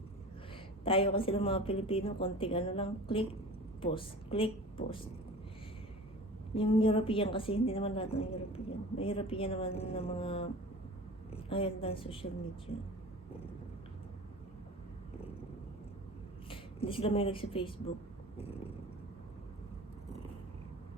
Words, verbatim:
Tayo kasi ng mga Pilipino, konting ano lang, click, post, click, post. Yung European kasi, hindi naman lahat ng European. May European naman ng mga, ayan lang, social media. Hindi sila may like sa Facebook.